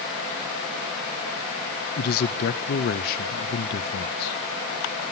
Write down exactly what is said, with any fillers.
It is a declaration of indifference.